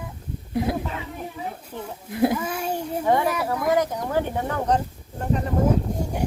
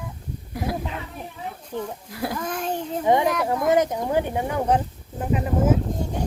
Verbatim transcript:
เออได้จังเอามือได้จังเอามือติดน้ำน่องก่อนน้องกันน้ำมือ